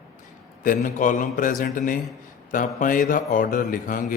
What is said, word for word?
ਤਿੰਨ column present ਨੇ ਤਾਂ ਆਪਾਂ ਇਹਦਾ ਆਰਡਰ ਲਿਖਾਂਗੇ